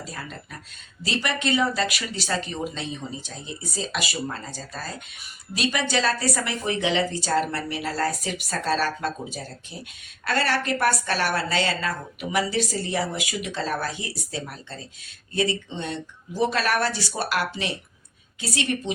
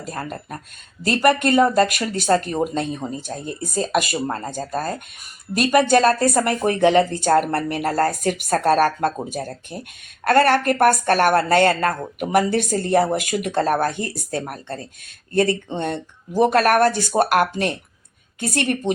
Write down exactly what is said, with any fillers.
ध्यान रखना। दीपक की लौ दक्षिण दिशा की ओर नहीं होनी चाहिए, इसे अशुभ माना जाता है। दीपक जलाते समय कोई गलत विचार मन में न लाए, सिर्फ सकारात्मक ऊर्जा रखें। अगर आपके पास कलावा नया ना हो तो मंदिर से लिया हुआ शुद्ध कलावा ही इस्तेमाल करें। यदि वो कलावा जिसको आपने किसी भी